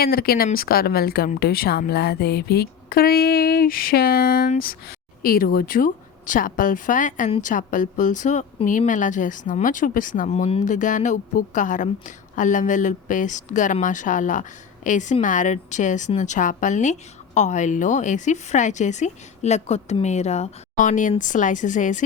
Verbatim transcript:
అందరికీ నమస్కారం. Welcome to Shyamala Devi creations. ఈరోజు చేపల ఫ్రై అండ్ చేపల పులుసు మేము ఎలా చేస్తున్నామో చూపిస్తున్నాం. ముందుగానే ఉప్పు, కారం, అల్లం వెల్లుల్లి పేస్ట్, గరం మసాలా వేసి మ్యారినేట్ చేసిన చేపల్ని ఆయిల్లో వేసి ఫ్రై చేసి ఇలా కొత్తిమీర, ఆనియన్ స్లైసెస్ వేసి